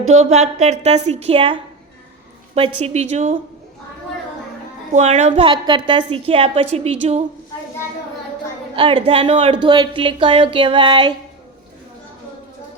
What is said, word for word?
અડધો ભાગ કરતાં શીખ્યા, પછી બીજું પોણો ભાગ કરતાં શીખ્યા, પછી બીજું અડધાનો અડધો એટલે કયો કહેવાય?